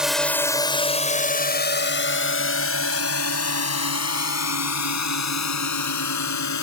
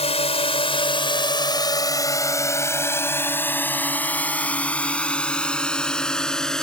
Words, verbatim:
(no speech)